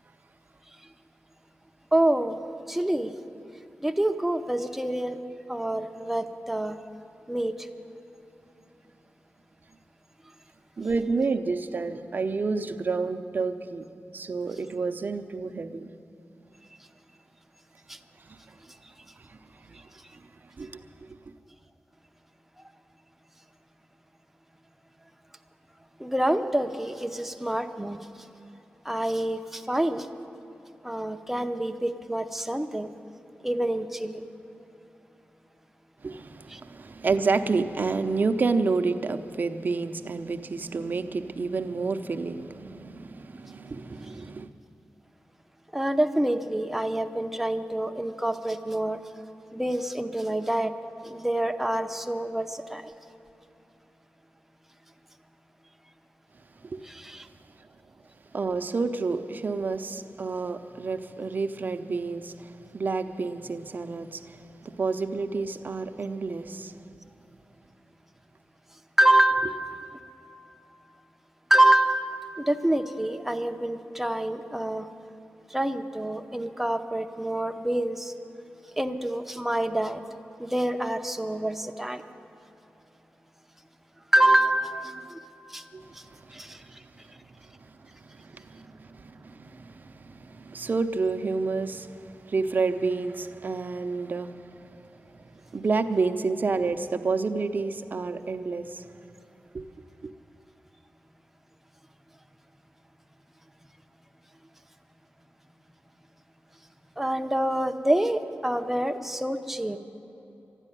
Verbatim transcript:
Oh, chili. Did you go vegetarian or with uh, meat? With meat this time, I used ground turkey, so it wasn't too heavy. Ground turkey is a smart move. I find uh, can be bit much something, even in chili. Exactly, and you can load it up with beans and veggies to make it even more filling. Uh, definitely, I have been trying to incorporate more beans into my diet. They are so versatile. Uh, so true. Hummus, uh, ref- refried beans, black beans in salads. The possibilities are endless. Definitely, I have been trying uh, trying to incorporate more beans into my diet. They are so versatile. So true. Hummus, refried beans, and uh, black beans in salads. The possibilities are endless. And uh, they uh, were so cheap.